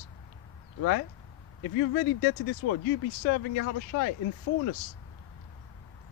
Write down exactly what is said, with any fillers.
right? If you're really dead to this world, you'd be serving Yahweh Shai in fullness.